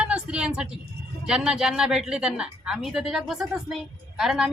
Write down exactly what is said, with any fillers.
स्त्रियांसाठी ज्यांना ज्यांना भेटले त्यांना आम्ही तर त्याच्यात बसतच नाही, कारण आम्ही